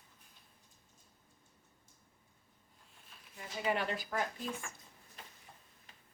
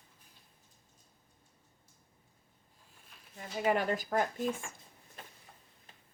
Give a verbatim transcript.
I got another scrap piece.